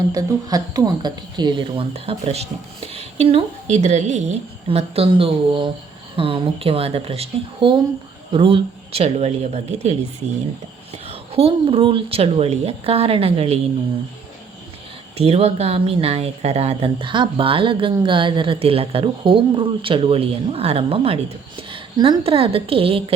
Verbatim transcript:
ಅಂಥದ್ದು ಹತ್ತು ಅಂಕಕ್ಕೆ ಕೇಳಿರುವಂತಹ ಪ್ರಶ್ನೆ. ಇನ್ನು ಇದರಲ್ಲಿ ಮತ್ತೊಂದು ಮುಖ್ಯವಾದ ಪ್ರಶ್ನೆ, ಹೋಮ್ ರೂಲ್ ಚಳುವಳಿಯ ಬಗ್ಗೆ ತಿಳಿಸಿ ಅಂತ. ಹೋಮ್ ರೂಲ್ ಚಳುವಳಿಯ ಕಾರಣಗಳೇನು? ತೀವ್ರಗಾಮಿ ನಾಯಕರಾದಂತಹ ಬಾಲಗಂಗಾಧರ ತಿಲಕರು ಹೋಮ್ ರೂಲ್ ಚಳುವಳಿಯನ್ನು ಆರಂಭ ಮಾಡಿದರು. ನಂತರ ಅದಕ್ಕೆ